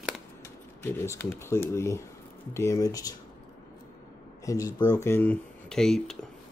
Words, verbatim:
It is completely damaged. Hinge is broken, taped,